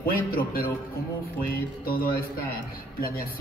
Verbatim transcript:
encuentro, pero ¿cómo fue toda esta planeación?